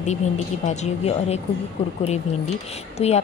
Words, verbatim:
भिंडी की भाजी होगी और एक होगी कुरकुरे भिंडी। तो ये